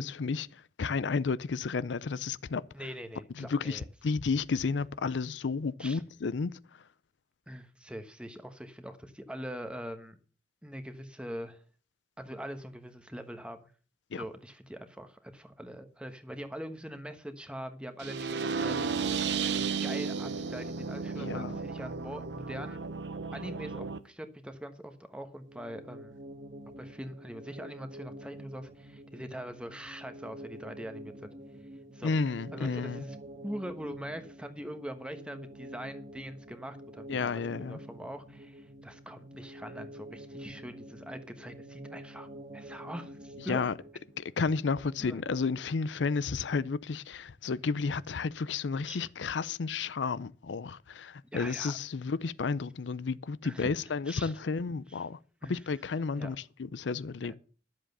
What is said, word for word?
ist für mich kein eindeutiges Rennen, Alter. Das ist knapp. Nee, nee, nee. Klar, wirklich nee. Die, die ich gesehen habe, alle so gut sind. Safe, sehe ich auch so. Ich finde auch, dass die alle ähm, eine gewisse, also alle so ein gewisses Level haben. Ja. So, und ich finde die einfach, einfach alle, alle schön, weil die auch alle irgendwie so eine Message haben, die haben alle eine geile Art, die sind alle schön, ja. Das finde ich an modernen Animes auch, stört mich das ganz oft auch und bei, ähm, auch bei vielen Animationen, sicher Animationen, auch Zeichentricksaus, die sehen teilweise so scheiße aus, wenn die drei D animiert sind. So, mm, also mm. das ist pure, wo du merkst, das haben die irgendwie am Rechner mit Design-Dingens gemacht, gut, haben die ja, das ja, in der Form auch. Das kommt nicht ran an so richtig schön, dieses altgezeichnete, sieht einfach besser aus. Ja, kann ich nachvollziehen. Also in vielen Fällen ist es halt wirklich, so Ghibli hat halt wirklich so einen richtig krassen Charme auch. Ja, also es ja. ist wirklich beeindruckend und wie gut die Baseline ist an Filmen, wow. Habe ich bei keinem anderen ja. Studio bisher so erlebt.